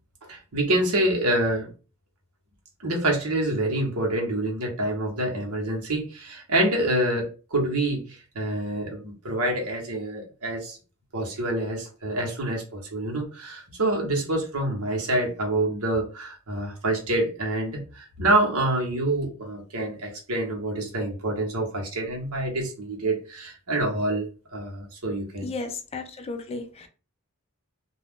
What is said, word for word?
We can say uh, the first aid is very important during the time of the emergency. And uh, could we uh, provide as uh, as possible as uh, as soon as possible, you know. So this was from my side about the uh, first aid. And now uh, you uh, can explain what is the importance of first aid and why it is needed and all, uh, so you can. Yes, absolutely.